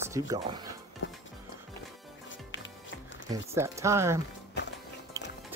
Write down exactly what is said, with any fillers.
Let's keep going. It's that time.